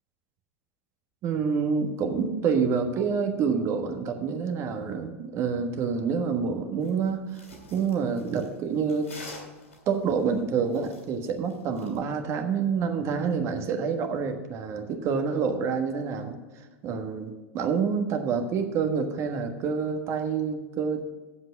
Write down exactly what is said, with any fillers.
Ừm, cũng tùy vào cái cường độ bạn tập như thế nào nữa. Ờ, thường nếu mà muốn muốn muốn mà tập kiểu như tốc độ bình thường á, thì sẽ mất tầm ba tháng đến năm tháng thì bạn sẽ thấy rõ rệt là cái cơ nó lộ ra như thế nào. Ờ, bạn muốn tập vào cái cơ ngực hay là cơ tay, cơ